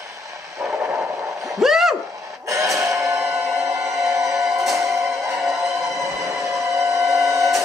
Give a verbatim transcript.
Woo!